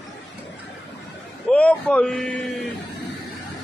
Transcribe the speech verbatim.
ओ कोई